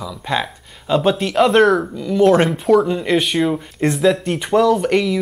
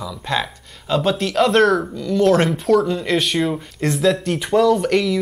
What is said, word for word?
compact. Uh, but the other more important issue is that the twelve A U